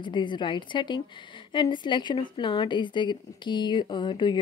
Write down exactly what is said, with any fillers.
this right setting, and the selection of plant is the key uh, to your